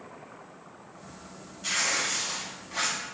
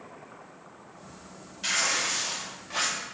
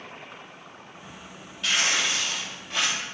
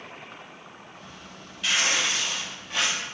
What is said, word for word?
(no speech)